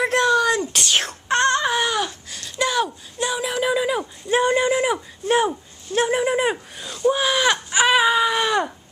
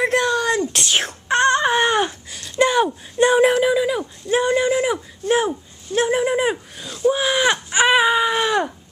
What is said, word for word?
We're gone! Ah! No! No, no, no, no, no! No, no, no, no! No! No, no, no, no! What? Ah!